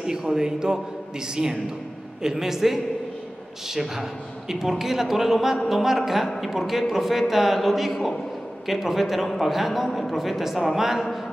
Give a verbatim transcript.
hijo de Iddo, diciendo, el mes de Sheba. ¿Y por qué la Torah lo, lo marca? ¿Y por qué el profeta lo dijo? Que el profeta era un pagano, el profeta estaba mal,